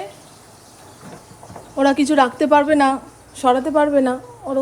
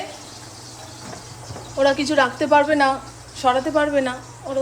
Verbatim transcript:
ওরা কিছু রাখতে পারবে না, সরাতে পারবে না।